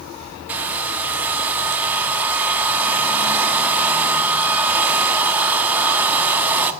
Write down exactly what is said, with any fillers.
(no speech)